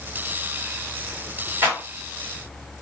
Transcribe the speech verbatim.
(no speech)